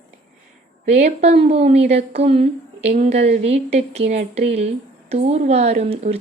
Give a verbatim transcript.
வேப்பம்பூ மிதக்கும் எங்கள் வீட்டுக் கிணற்றில் தூர்வாரும்